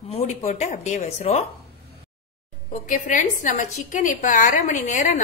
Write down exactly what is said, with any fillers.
மூடி போட்டு அப்படியே வச்சிரோம். ஓகே फ्रेंड्स, நம்ம சிக்கன் இப்ப அரை மணி நேரம்